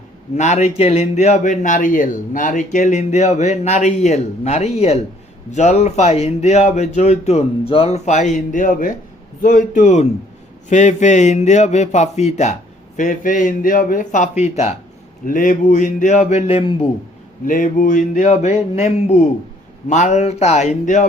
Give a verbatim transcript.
নারিকেল হিন্দি হবে নারিয়েল, নারিকেল হিন্দি হবে নারিয়েল, নারিয়েল। জলপাই হিন্দি হবে জৈতুন, জলপাই হিন্দি হবে জৈতুন। ফেফে হিন্দি হবে পাপিতা, ফেফে হিন্দি হবে পাপিতা। লেবু হিন্দি হবে লেম্বু, লেবু হিন্দি হবে নেম্বু। মালটা হিন্দি হবে